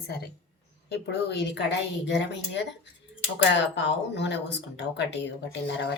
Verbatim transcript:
సరే, ఇప్పుడు ఇది కడాయి గరం అయింది కదా, ఒక పావు నూనె పోసుకుంటా, ఒకటి ఒకటిన్నర వరకు